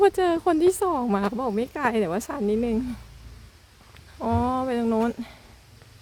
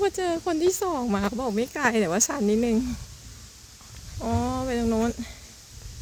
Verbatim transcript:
พอเจอคนที่สองมาเขาบอกไม่ไกลแต่ว่าชันนิดนึงอ๋อไปตรงโน้น